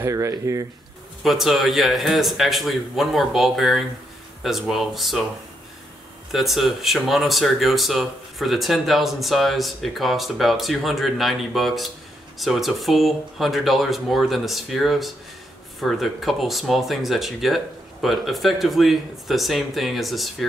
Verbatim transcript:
right here. But uh, yeah, it has actually one more ball bearing as well. So that's a Shimano Saragosa. For the ten thousand size, it cost about two hundred ninety bucks. So it's a full one hundred dollars more than the Spheros for the couple small things that you get. But effectively, it's the same thing as the Spheros.